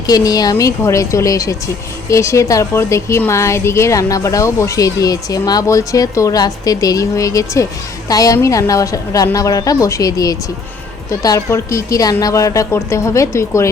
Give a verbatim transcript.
কে নিয়ে আমি ঘরে চলে এসেছি। এসে তারপর দেখি মা এদিকে রান্নাবাড়াও বসিয়ে দিয়েছে। মা বলছে তোর আসতে দেরি হয়ে গেছে, তাই আমি রান্না রান্নাবাড়াটা বসিয়ে দিয়েছি। তো তারপর কি কি রান্নাবাড়াটা করতে হবে তুই করে